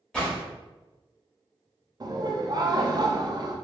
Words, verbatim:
(no speech)